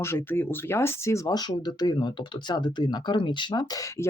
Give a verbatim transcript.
може йти у зв'язці з вашою дитиною. Тобто ця дитина кармічна, і